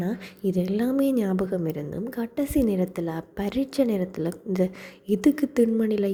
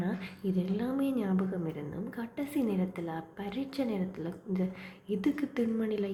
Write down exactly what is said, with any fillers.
இது எல்லாமே ஞாபகம் இருந்தும் கடைசி நேரத்தில் பரீட்சை நேரத்தில் இந்த இதுக்கு திண்மணியில்